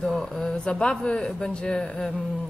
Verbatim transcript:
Do zabawy będzie